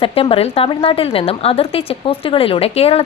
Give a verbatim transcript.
സെപ്റ്റംബറിൽ തമിഴ്നാട്ടിൽ നിന്നും അതിർത്തി ചെക്ക് പോസ്റ്റുകളിലൂടെ കേരള